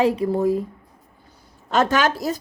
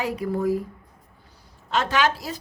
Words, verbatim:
कि मोई, अर्थात इस